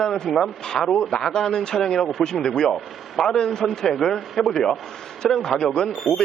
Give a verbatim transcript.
하는 순간 바로 나가는 차량이라고 보시면 되고요. 빠른 선택을 해보세요. 차량 가격은 오백